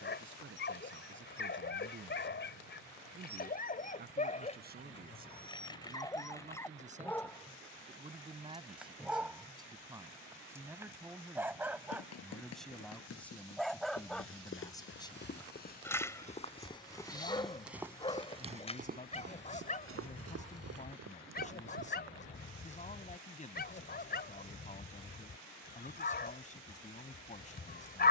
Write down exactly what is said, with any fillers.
to discredit himself as a clergyman in doing so. Indeed, after what Mister Sowerby had said, and after Lord Lufton's assent to it, it would have been madness, he considered, to decline it. He never told her yet, nor did she allow concealment succeeding her Damascus chain. The morning evening, when he lays about the house, in her accustomed quiet manner, she says, "'Tis all that I can give, Master," with jolly apologetic. "I look as scholarship is the only fortune that is